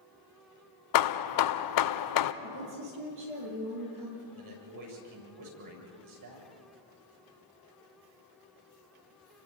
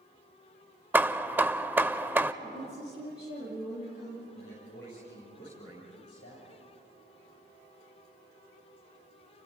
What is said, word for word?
Sister Joe, you want to come? But that voice came whispering from the sky.